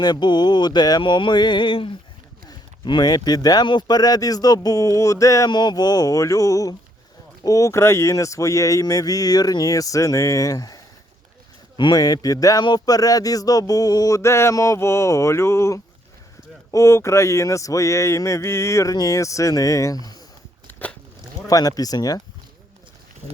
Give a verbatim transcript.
Не будемо ми, ми підемо вперед і здобудемо волю України своєї, ми вірні сини. Ми підемо вперед і здобудемо волю України своєї, ми вірні сини. Файна пісня, ні?